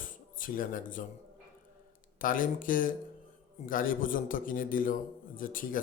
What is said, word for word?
ছিলেন একজন। তালিমকে গাড়ি পর্যন্ত কিনে দিল যে ঠিক আছে